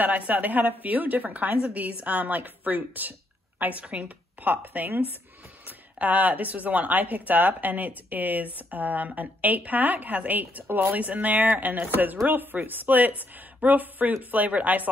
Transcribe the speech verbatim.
that I saw. They had a few different kinds of these um, like fruit ice cream pop things. Uh, this was the one I picked up, and it is um, an eight pack, has eight lollies in there, and it says real fruit splits, real fruit flavored ice